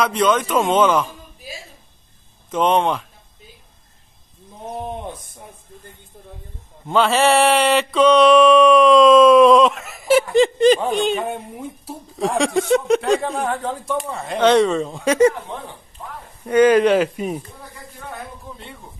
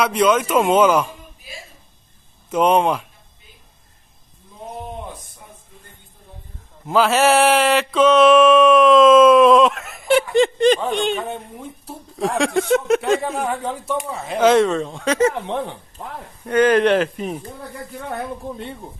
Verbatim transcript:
Rabiola e tomou, ó. Toma. Nossa. Marreco! Olha, o cara é muito pato. Só pega na rabiola e toma a régua. Aí, meu irmão. Ah, mano, para. Ei, Jefinho. Você não quer tirar a régua comigo.